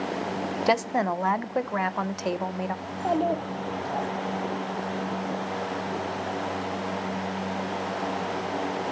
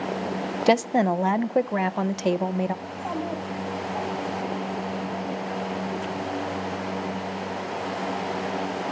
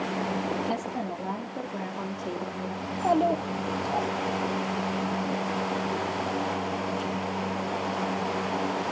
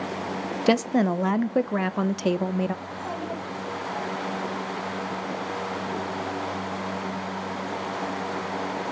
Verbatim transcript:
Just then a loud and quick rap on the table made a hum.